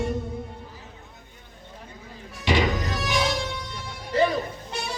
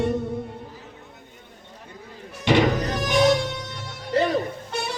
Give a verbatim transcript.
ಏನು